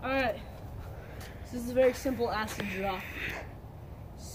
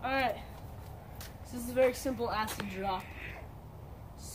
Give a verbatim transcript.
Alright, so this is a very simple acid drop.